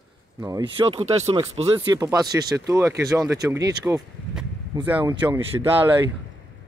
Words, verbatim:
No i w środku też są ekspozycje. Popatrzcie jeszcze tu, jakie rządy ciągniczków. Muzeum ciągnie się dalej.